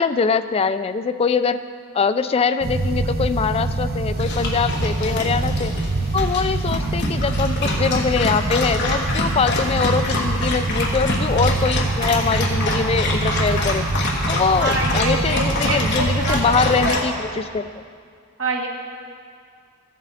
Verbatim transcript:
अलग जगह से आए हैं। जैसे कोई अगर अ, अगर शहर में देखेंगे तो कोई महाराष्ट्र से है, कोई पंजाब से, कोई हरियाणा से। तो वो ये सोचते हैं कि जब हम कुछ दिनों के लिए यहाँ पे हैं, तो हम क्यों फालतू में औरों की ज़िंदगी में घुसे और क्यों और कोई जो है हमारी ज़िंदगी में इंटरफेयर करे। तो वो हमेशा एक-दूसरे की ज़िंदगी से बाहर रहने की कोशिश करते हैं। हाँ, ये